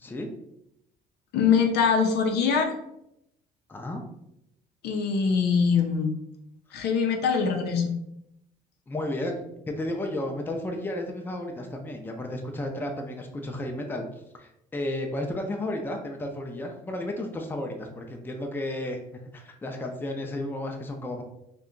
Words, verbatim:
metal for Gear y Heavy Metal El Regreso. Muy bien. ¿Qué te digo yo? Metal for Gear es de mis favoritas también. Y aparte de escuchar trap, también escucho heavy metal. Eh, ¿cuál es tu canción favorita de Metal for Gear? Bueno, dime tus dos favoritas, porque entiendo que las canciones hay algo más que son como